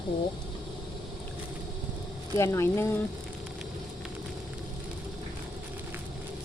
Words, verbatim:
โขลกเกลือหน่อยนึง